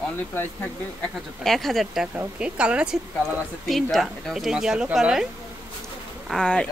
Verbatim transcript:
only price থাকবে এক হাজার টাকা এক হাজার টাকা ওকে কালার আছে কালার আছে তিনটা এটা ইয়েলো কালার আর